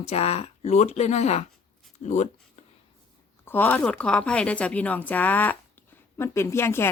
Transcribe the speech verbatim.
จะรุดเลยเนาะจ้ะรุดขอโทษขออภัยด้วยจ้ะพี่น้องจ้ามันเป็นเพียงแค่